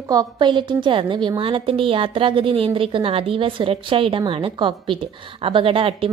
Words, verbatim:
Coke പൈലറ്റും ചേർന്ന് വിമാനത്തിന്റെ യാത്രാഗതി നിയന്ത്രിക്കുന്ന അതീവ സുരക്ഷാ ഇടമാണ് കോക്പിറ്റ്. അപകട അട്ടിമറി